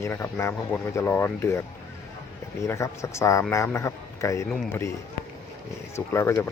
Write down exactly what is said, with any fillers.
นี่นะครับน้ำข้างบนก็จะร้อนเดือดแบบนี้นะครับสักสามน้ำนะครับไก่นุ่มพอดีนี่สุกแล้วก็จะ